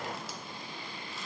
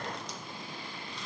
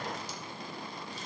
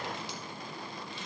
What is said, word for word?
(no speech)